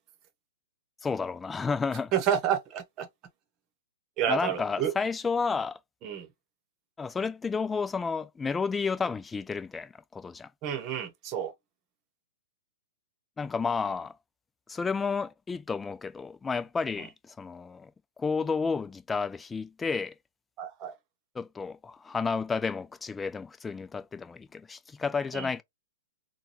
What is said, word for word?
そうだろうな。いやなんか最初は、うん、なんかそれって両方そのメロディーを多分弾いてるみたいなことじゃん。うんうん、そう。なんかまあそれもいいと思うけど、まあやっぱりそのコードをギターで弾いて、はいはい、ちょっと鼻歌でも口笛でも普通に歌ってでもいいけど弾き語りじゃない、